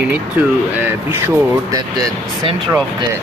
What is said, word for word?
You need to uh, be sure that the center of the